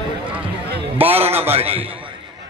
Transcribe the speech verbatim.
बारह नंबर जी